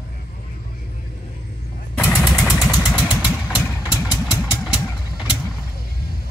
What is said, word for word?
(no speech)